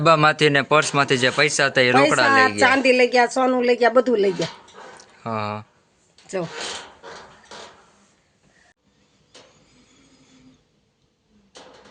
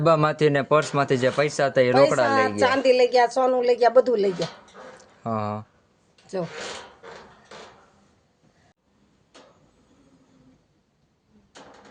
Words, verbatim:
ડબ્બામાંથી ને પર્સમાંથી જે પૈસા હતા એ રોકડા લઈ ગયા, ચાંદી લઈ ગયા, સોનું લઈ ગયા, બધું લઈ ગયા. હા જો